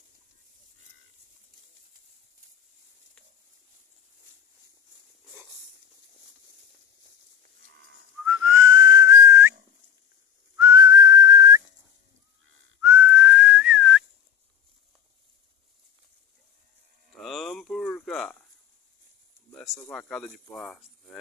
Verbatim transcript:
Tampurca dessa vacada de pasto.